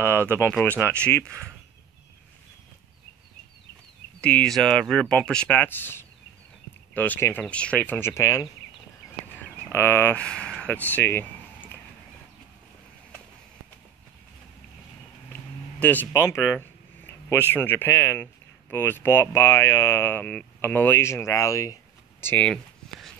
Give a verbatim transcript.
Uh, the bumper was not cheap. These uh, rear bumper spats, those came from straight from Japan. Uh, let's see. This bumper was from Japan, but was bought by um, a Malaysian rally team.